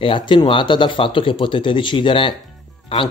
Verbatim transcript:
è attenuata dal fatto che potete decidere